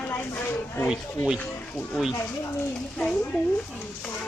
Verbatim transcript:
อุ้ยอุ้ยอุ้ยอุ้ย